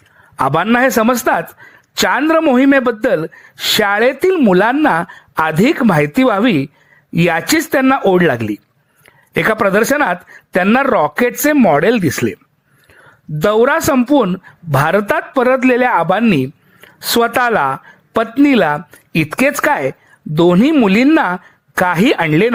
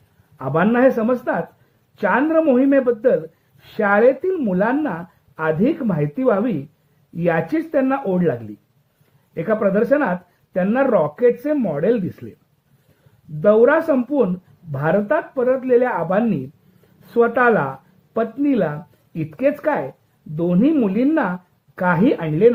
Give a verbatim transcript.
आबांना हे समजताच चांद्र मोहिमेबद्दल शाळेतील मुलांना अधिक माहिती व्हावी याचीच त्यांना ओढ लागली. एका प्रदर्शनात त्यांना रॉकेटचे मॉडेल दिसले. दौरा संपवून भारतात परतलेल्या आबांनी स्वतःला, पत्नीला, इतकेच काय दोन्ही मुलींना काही आणले